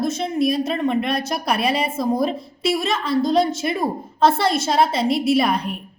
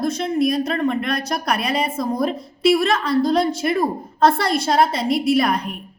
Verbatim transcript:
प्रदूषण नियंत्रण मंडळाच्या कार्यालयासमोर तीव्र आंदोलन छेडू असा इशारा त्यांनी दिला आहे।